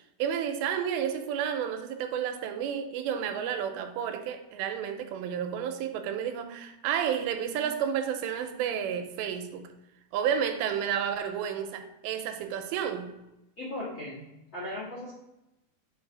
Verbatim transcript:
Y me dice, ah, mira, yo soy fulano, no sé si te acuerdas de mí. Y yo me hago la loca porque realmente, como yo lo conocí, porque él me dijo, ay, revisa las conversaciones de Facebook. Obviamente a mí me daba vergüenza esa situación. ¿Y por qué? Hablaron cosas.